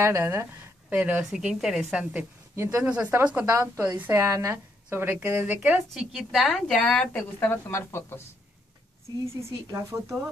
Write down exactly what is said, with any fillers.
¿verdad? Pero sí, que interesante. Y entonces nos estabas contando tu odisea, Ana, sobre que desde que eras chiquita ya te gustaba tomar fotos. Sí, sí, sí. La foto